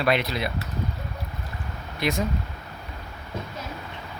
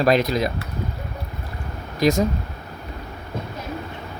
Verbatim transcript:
বাইরে চলে যাও, ঠিক আছে?